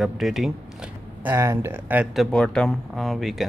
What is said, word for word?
updating, and at the bottom uh, we can